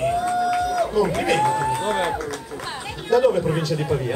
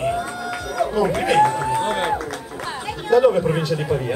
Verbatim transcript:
Complimenti. Da dove provincia di Pavia?